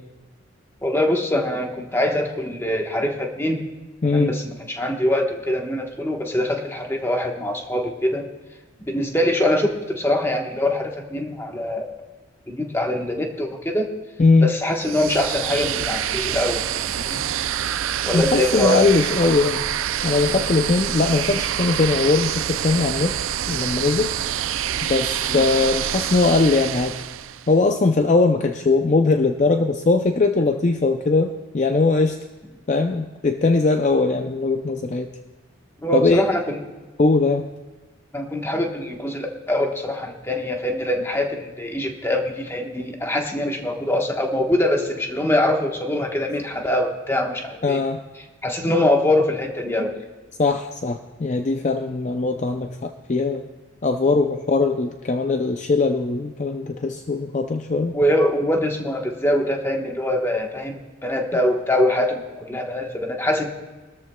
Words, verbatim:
والله بص انا كنت عايز ادخل الحريفه اتنين، امم. بس ما كانش عندي وقت وكده ان انا ادخله، بس دخلت الحريفه واحد مع اصحابي وكده. بالنسبه لي شو انا شفت بصراحه يعني اللي هو الحريفه اتنين على اليوتيوب على النت وكده، امم. بس حاسس ان هو مش احسن حاجه من اللي عند الجزء الاول، فاهمني؟ ولا انت ايه بحسه رايك؟ كويس أوي يعني. أنا دخلت الاتنين، لا ما دخلتش التاني تاني، أول ما شفت التاني على النت لما نزل. بس آه، مش حاسس إن هو قل يعني، عادي. هو أصلا في الأول ما كانش مبهر للدرجة، بس هو فكرته لطيفة وكده يعني، هو قشطة. فاهم؟ التاني زي الأول يعني، من وجهة نظري عادي. هو طب بصراحه انا إيه؟ كنت قول ده. انا كنت حابب الجزء الاول بصراحه عن الثانيه، فاهمني؟ لان حياه الايجيبت قوي دي فاهمني، انا حاسس ان هي مش موجوده اصلا، او موجوده بس مش اللي هم يعرفوا يوصلوا لها كده، منحه بقى وبتاع ومش عارف ايه. آه. حسيت ان هم افوروا في الحته دي قوي. صح صح، يعني دي فعلا نقطة عندك حق فيها. أفوار وحوار ال- كمان الشلل والكلام ده تحسه هطل شوية. وواد اسمه غزاوي ده فاهم اللي هو بقى فاهم بنات بقى وبتاع، وحياتهم كلها بنات في بنات، حاسس